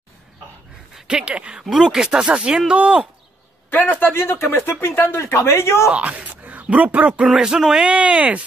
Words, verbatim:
¿Qué, qué? Bro, ¿qué estás haciendo? ¿Qué, no estás viendo que me estoy pintando el cabello? Ah, bro, pero con eso no es.